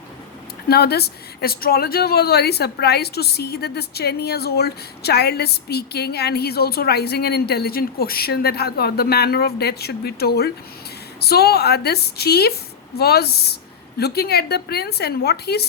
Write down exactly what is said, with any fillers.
Now, this astrologer was very surprised to see that this ten years old child is speaking, and he's also raising an intelligent question that how uh, the manner of death should be told. So, uh, this chief was looking at the prince, and what he